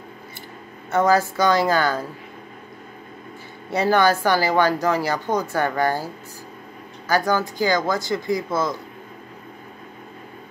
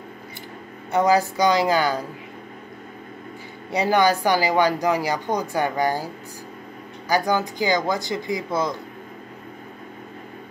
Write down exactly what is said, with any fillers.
Oh, what's going on? You know it's only one Doña Puta, right? I don't care what you people